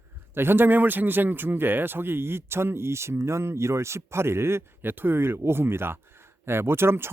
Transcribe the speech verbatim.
자, 현장매물 생생중계 서기 이천이십 년 일월 십팔일 예, 토요일 오후입니다. 예, 모처럼